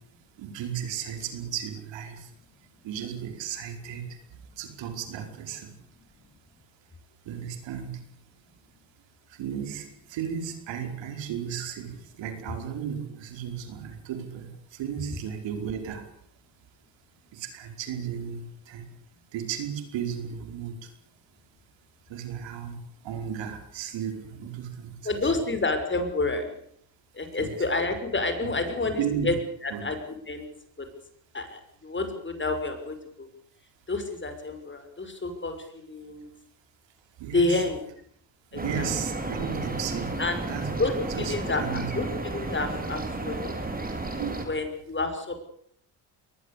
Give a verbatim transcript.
It brings excitement to your life. You just be excited to talk to that person. You understand? Feelings, feelings. I I used to always say, like I was having a conversation with someone. I told the person, feelings is like a weather. It can change any time. They change based on your mood. Just like how hunger, sleep, all those kind of But things. those things are temporary. Like, Yes. espe- I, I think that I don't I don't want this to get in Feeling, an um, argument, but uh, you want to go down, we are going to go. Those things are temporary. Those so-called feelings, they yes, end. yes. Exactly. I wanted to say And that's what I those wanted to say. feelings are those feelings are, are fuel when you have support.